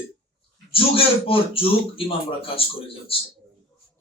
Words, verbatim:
যুগের পর যুগ ইমামরা কাজ করে যাচ্ছে।